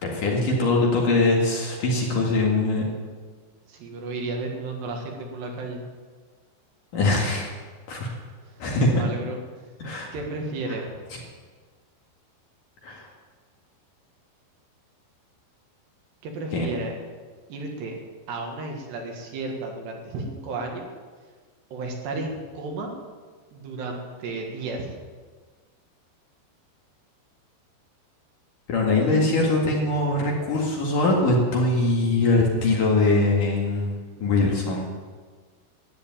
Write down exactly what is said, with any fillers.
¿Prefieres que todos los toques físicos se... Sí, bro, iría desnudando a la gente por la calle. Vale, bro. ¿Qué prefieres? ¿Qué ¿Qué? prefieres? ¿Irte a una isla desierta durante cinco años o estar en coma durante diez? ¿Pero en la isla desierta tengo recursos o algo? Estoy al estilo de Wilson.